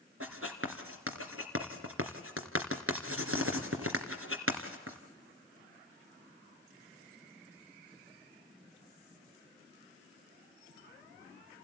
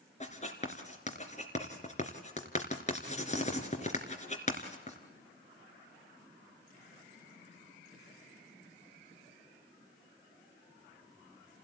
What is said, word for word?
(no speech)